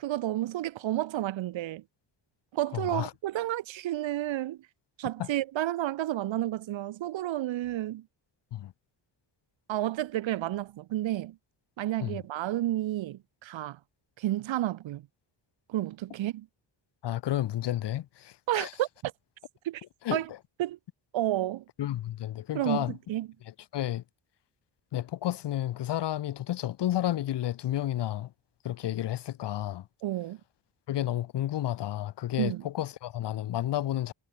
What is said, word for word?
그거 너무 속이 검었잖아, 근데. 겉으로 어, 포장하기에는 같이 다른 사람 껴서 만나는 거지만 속으로는 음, 아 어쨌든 그냥 만났어. 근데 만약에 음. 마음이 가 괜찮아 보여. 그럼 어떡해? 아, 그러면 문제인데. 아이, 그, 어 그러면 문제인데. 그럼 그러니까 어떡해? 애초에 내 포커스는 그 사람이 도대체 어떤 사람이길래 두 명이나 그렇게 얘기를 했을까? 어, 그게 너무 궁금하다. 그게 응. 포커스여서 나는 만나보는